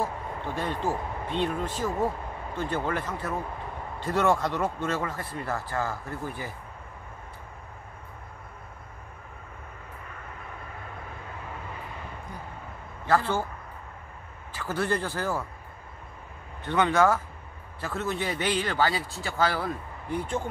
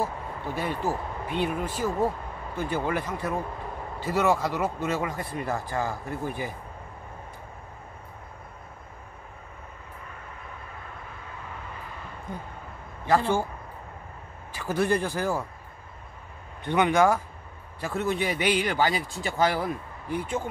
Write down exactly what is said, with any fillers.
또 내일 또 비닐을 씌우고 또 이제 원래 상태로 되돌아가도록 노력을 하겠습니다. 자, 그리고 이제 약속 자꾸 늦어져서요. 죄송합니다. 자, 그리고 이제 내일 만약에 진짜 과연 이 조금